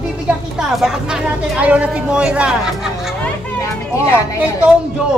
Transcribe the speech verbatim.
Bibigyan kita, bakit nga natin ayaw na si Moira? Hindi namin kilala. Kay Tom Joe.